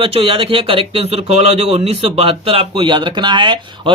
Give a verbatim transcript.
बच्चों याद रखिए करेक्ट आंसर ख वाला हो जाएगा उन्नीस सौ बहत्तर आपको याद रखना है। और